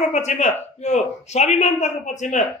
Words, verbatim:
पक्षमा यो स्वाभिमानताको पक्षमा